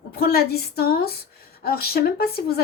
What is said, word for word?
prendre la distance. Alors, je ne sais même pas si vous